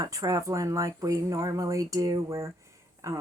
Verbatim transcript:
not traveling like we normally do. We're